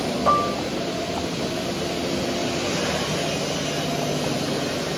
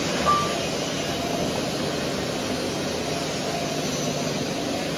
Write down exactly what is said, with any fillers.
(no speech)